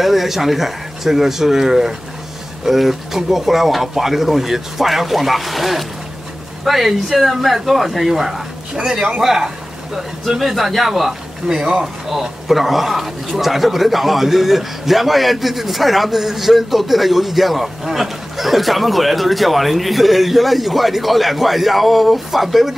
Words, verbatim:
孩子也想得开，这个是，呃，通过互联网把这个东西发扬光大。嗯，大爷，你现在卖多少钱一碗了？现在两块。准备涨价不？没有。哦，不涨了，暂时不能涨了。这这两块钱，这这菜场的人都对他有意见了。嗯，家门口来都是街坊邻居。对，原来一块，你搞两块，然后翻百分之。